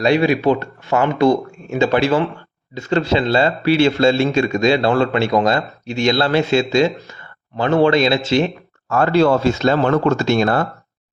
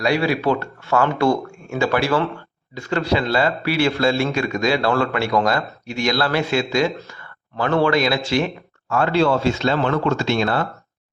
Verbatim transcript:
Live report form two இந்த படிவம் டிஸ்கிரிப்ஷனில் பிடிஎஃப்ல லிங்க் இருக்குது, டவுன்லோட் பண்ணிக்கோங்க. இது எல்லாமே சேர்த்து மனுவோட இணைச்சி ஆர்டிஓ ஆஃபீஸில் மனு கொடுத்துட்டிங்கன்னா